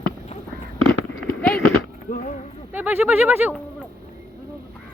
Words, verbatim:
Hey, hey, baju, baju, baju.